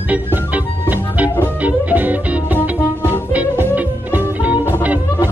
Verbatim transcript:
(no speech)